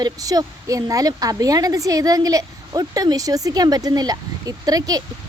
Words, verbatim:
Show എന്നാലും അഭിയാണത് ചെയ്തതെങ്കിൽ ഒട്ടും വിശ്വസിക്കാൻ പറ്റുന്നില്ല. ഇത്രയ്ക്ക്